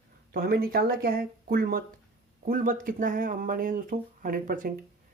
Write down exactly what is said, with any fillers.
तो हमें निकालना क्या है, कुल मत। कुल मत कितना है हमारे यहाँ दोस्तों, हंड्रेड परसेंट।